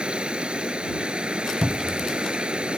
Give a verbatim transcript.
(no speech)